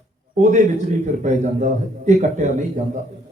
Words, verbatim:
ਉਹਦੇ ਵਿੱਚ ਵੀ ਫਿਰ ਪੈ ਜਾਂਦਾ ਹੈ, ਇਹ ਕੱਟਿਆ ਨਹੀਂ ਜਾਂਦਾ।